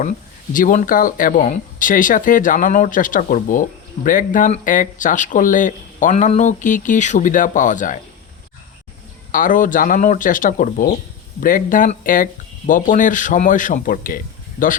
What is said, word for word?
জীবনকাল এবং সেই সাথে জানানোর চেষ্টা করব ব্র্যাক ধান এক চাষ করলে অন্যান্য কি কি সুবিধা পাওয়া যায়। আরও জানানোর চেষ্টা করব ব্র্যাক ধান এক বপনের সময় সম্পর্কে।